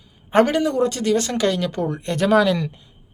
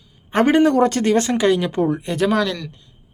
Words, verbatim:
അവിടുന്ന് കുറച്ച് ദിവസം കഴിഞ്ഞപ്പോൾ യജമാനൻ